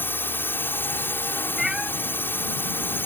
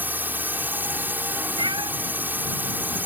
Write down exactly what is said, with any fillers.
(no speech)